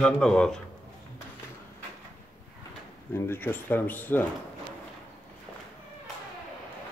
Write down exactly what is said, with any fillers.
da var. İndi göstərim sizə.